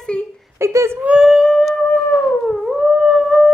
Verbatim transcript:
like this. Woo!